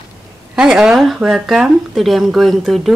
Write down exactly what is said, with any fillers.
Hi all, welcome. Today I'm going to do